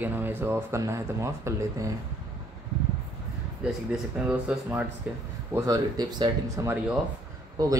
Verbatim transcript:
लेकिन हमें इसे ऑफ़ करना है तो हम ऑफ़ कर लेते हैं। जैसे कि देख सकते हैं दोस्तों स्मार्ट के वो सॉरी टिप सेटिंग्स हमारी ऑफ हो गई।